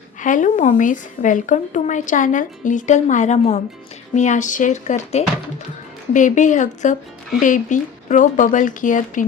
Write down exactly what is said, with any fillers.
Hello mommies, welcome to my channel little Myra mom. मी आज share करते baby हगचं baby pro bubble care premium